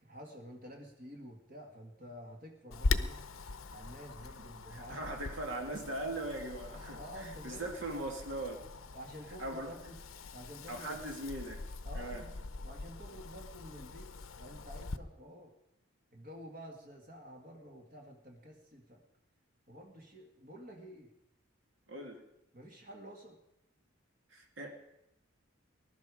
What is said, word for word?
حصل وانت لابس تقيل وبتاع، فانت هتكفر برضه على الناس برضه. هتكفر على الناس ده اقل واجب اه بالذات في المواصلات وعشان او تخرج عشان او تخرج حد زميلك اه كمان. وعشان تخرج برضه من البيت وانت عايزك اه الجو بقى س- ساقعة بره وبتاع، فانت مكسل ف... فبرضه شيء. بقول لك ايه، قول لي مفيش حل وسط. إيه؟